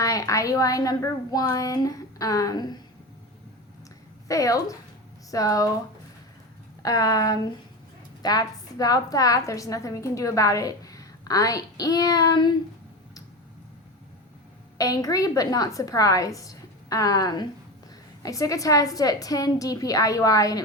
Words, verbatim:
My I U I number one um, failed, so um, that's about that. There's nothing we can do about it. I am angry but not surprised. Um, I took a test at ten D P I U I and it